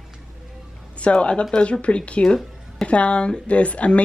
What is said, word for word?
So I thought those were pretty cute. I found this amazing